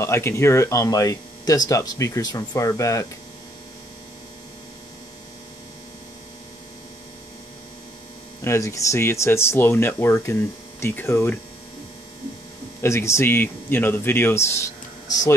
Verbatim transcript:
I can hear it on my desktop speakers from far back. And as you can see, it says slow network and decode. As you can see, you know, the video's slightly